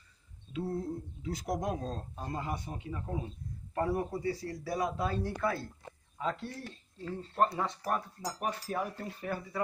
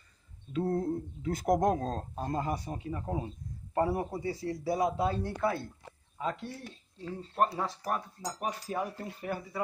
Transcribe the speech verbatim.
do, dos cobogó, a amarração aqui na coluna, para não acontecer ele delatar e nem cair. Aqui, em, nas quatro, na quatro fiadas tem um ferro de